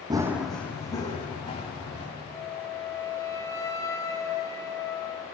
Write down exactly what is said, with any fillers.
(no speech)